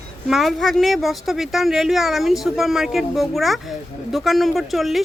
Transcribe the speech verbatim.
মামা ভাগ্নে বস্ত্র বিতান রেলওয়ে আলামিন সুপার মার্কেট বগুড়া, দোকান নম্বর চল্লিশ।